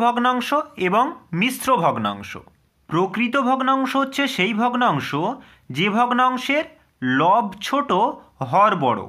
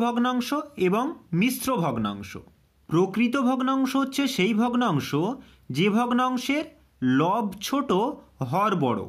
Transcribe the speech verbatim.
ভগ্নাংশ এবং মিশ্র ভগ্নাংশ। প্রকৃত ভগ্নাংশ হচ্ছে সেই ভগ্নাংশ যে ভগ্নাংশের লব ছোট হর বড়।